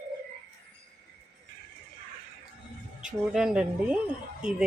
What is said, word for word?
చూడండి, ఇదే